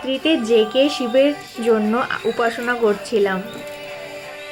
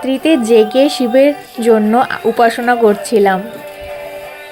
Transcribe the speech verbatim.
রাত্রিতে জেগে শিবের জন্য উপাসনা করছিলাম।